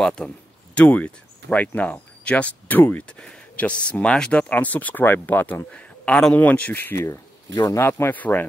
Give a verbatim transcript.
button. Do it right now. Just do it. Just smash that unsubscribe button. I don't want you here. You're not my friend.